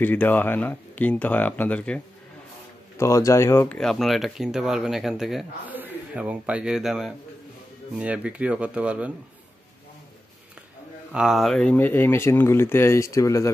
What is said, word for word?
Free দেওয়া হয় না, কিনতে হয় আপনাদেরকে। তো যাই হোক, আপনারা এটা কিনতে পারবেন এখান থেকে এবং পাইকারি দামে নিয়ে বিক্রিও করতে পারবেন। আর এই এই মেশিনগুলিতে এই স্টেবিলাইজার